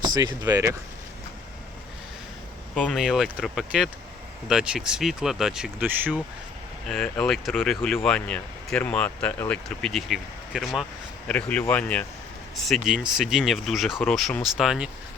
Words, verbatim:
В цих дверях повний електропакет, датчик світла, датчик дощу, електрорегулювання керма та електропідігрів керма, регулювання сидінь. Сидіння в дуже хорошому стані.